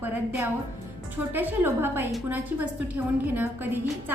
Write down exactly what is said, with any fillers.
परत द्यावं. छोट्याशा लोभापायी कुणाची वस्तू ठेवून घेणं कधीही